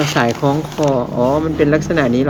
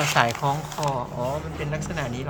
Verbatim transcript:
สายคล้องคออ๋อมันเป็นลักษณะนี้หรอ